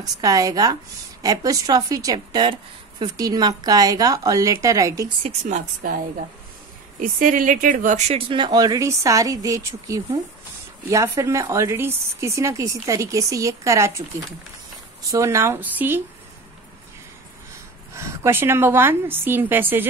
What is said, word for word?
Marks का आएगा, epistrophe chapter fifteen mark का आएगा और लेटर राइटिंग सिक्स मार्क्स का आएगा। इससे रिलेटेड वर्कशीट्स मैं ऑलरेडी सारी दे चुकी हूँ या फिर मैं ऑलरेडी किसी ना किसी तरीके से ये करा चुकी हूँ। So now see question number one, scene passage.